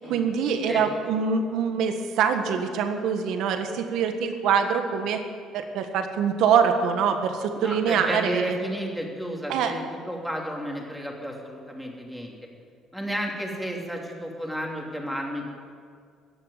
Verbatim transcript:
Quindi era un un messaggio, diciamo così, no, restituirti il quadro come per per farti un torto, no, per No, per per dire: "È sottolineare finito, è chiusa, il eh. il tuo quadro non me ne frega più assolutamente niente." Ma neanche senza citofonarmi o chiamarmi